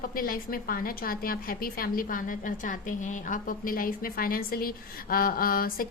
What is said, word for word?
अपने लाइफ में पाना चाहते हैं, आप हैप्पी फैमिली पाना चाहते हैं, आप अपने लाइफ में फाइनेंशियली